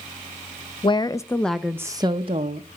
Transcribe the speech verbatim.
Where is the laggard so dull?